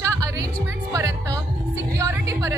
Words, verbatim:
arrangements पर्यंत security पर्यंत